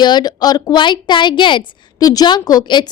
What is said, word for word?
weird or quiet Thai gets to Jungkook, it's